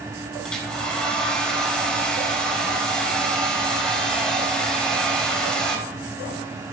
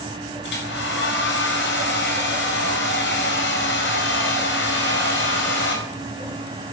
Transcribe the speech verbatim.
(no speech)